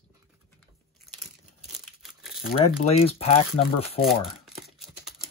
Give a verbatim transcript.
Red Blaze pack number four.